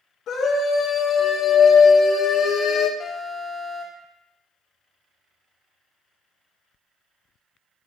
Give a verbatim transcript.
(no speech)